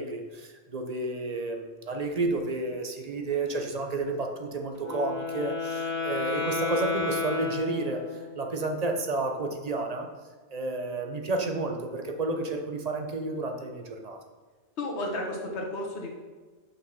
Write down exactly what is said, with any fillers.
dove Allegri dove si ride, cioè ci sono anche delle battute molto comiche, ehm, e questa cosa qui, questo alleggerire la pesantezza quotidiana, ehm, mi piace molto perché è quello che cerco di fare anche io durante le mie giornate. Tu oltre a questo percorso di